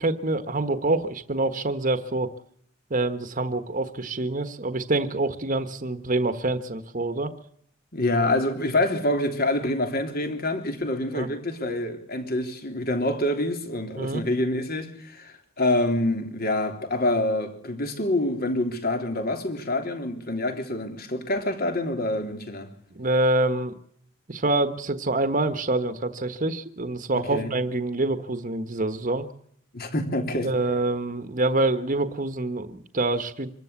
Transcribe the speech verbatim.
Gefällt mir Hamburg auch. Ich bin auch schon sehr froh, ähm, dass Hamburg aufgestiegen ist. Aber ich denke auch die ganzen Bremer Fans sind froh, oder? Ja, also ich weiß nicht, warum ich jetzt für alle Bremer Fans reden kann. Ich bin auf jeden Fall Ja. glücklich, weil endlich wieder Nordderbys und das noch Mhm. regelmäßig. Ähm, ja, aber bist du, wenn du im Stadion, da warst du im Stadion und wenn ja, gehst du dann ins Stuttgarter Stadion oder Münchner? Ähm, Ich war bis jetzt nur einmal im Stadion tatsächlich. Und es war Okay. Hoffenheim gegen Leverkusen in dieser Saison. Okay. Ähm, ja, weil Leverkusen, da spielt